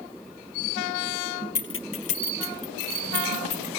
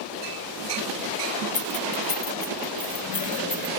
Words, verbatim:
(no speech)